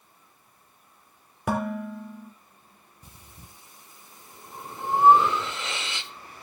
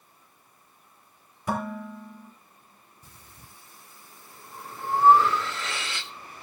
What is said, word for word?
(no speech)